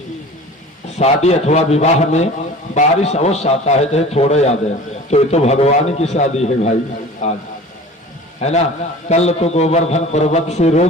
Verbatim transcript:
शादी अथवा विवाह में बारिश अवश्य आता है, चाहे थोड़ा याद है, तो ये तो भगवान की शादी है भाई आज, है ना। कल तो गोवर्धन पर्वत से रोज